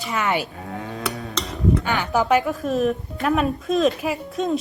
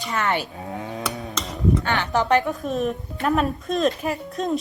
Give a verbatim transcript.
ใช่อ่าอ่าต่อไปก็คือน้ำมันพืชแค่ครึ่ง